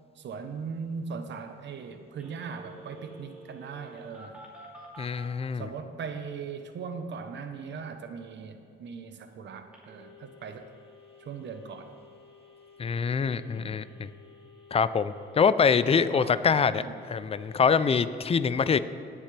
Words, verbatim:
สวนสวนสาธารณะไอ้พื้นหญ้าแบบไปปิกนิกกันได้เอออืมสมมติไปช่วงก่อนหน้านี้ก็อาจจะมีมีซากุระเออถ้าไปสักช่วงเดือนก่อนอืมอืมอืมอืมครับผมแต่ว่าไปที่โอซาก้าเนี่ยเออเหมือนเขาจะมีที่หนึ่งมาที่